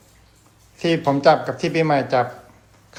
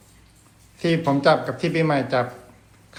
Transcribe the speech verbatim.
ที่ผมจับกับที่ปีใหม่จับ